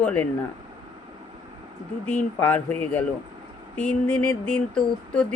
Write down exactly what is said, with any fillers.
বলেন না। দুদিন পার হয়ে গেল, তিন দিনের দিন তো উত্তর